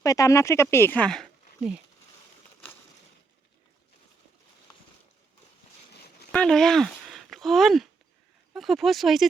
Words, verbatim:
ไปตามน้ำพริกกะปิค่ะนี่มากเลยอ่ะทุกคนมันคือโพสสวยจ